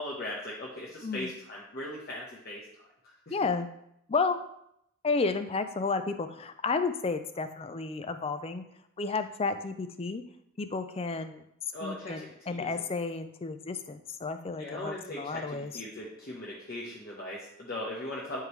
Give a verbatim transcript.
Holograms, like, okay, it's just Mhm. FaceTime, really fancy FaceTime. Yeah. Well, hey, it impacts a whole lot of people. I would say it's definitely evolving. We have ChatGPT. People can Well, speak an an ChatGPT is essay into existence, so I feel like Yeah, it I wouldn't helps in say a lot of ChatGPT ways. is a communication device, though if you wanna talk